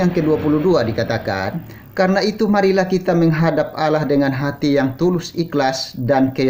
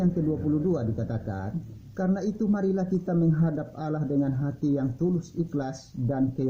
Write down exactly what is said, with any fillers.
Yang ke dua puluh dua dikatakan, karena itu marilah kita menghadap Allah dengan hati yang tulus, ikhlas, dan keyakinan